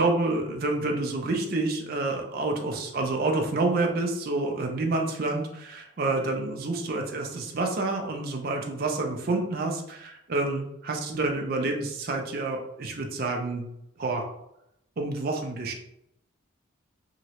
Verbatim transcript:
glaube, wenn wenn du so richtig, äh, out of also out of nowhere bist, so, äh, Niemandsland, äh, dann suchst du als Erstes Wasser und sobald du Wasser gefunden hast, ähm, hast du deine Überlebenszeit ja, ich würde sagen, boah, um Wochen gesch